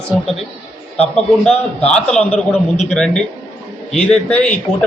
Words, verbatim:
ఉంటుంది. తప్పకుండా దాతలందరూ కూడా ముందుకు రండి. ఏదైతే ఈ కూటమి